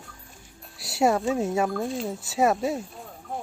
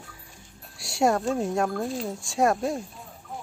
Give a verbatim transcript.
แซ่บได้นี่ยำได้นี่แซ่บได้